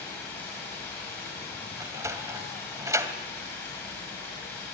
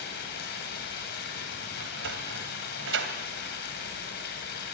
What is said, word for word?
(no speech)